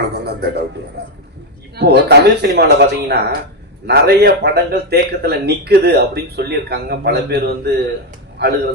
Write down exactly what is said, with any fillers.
வந்து அந்த டவுட் வராது. இப்போ தமிழ் சினிமால பாத்தீங்கன்னா நிறைய படங்கள் தேக்கத்துல நிக்குது அப்படின்னு சொல்லியிருக்காங்க. பல பேர் வந்து அழுகிறது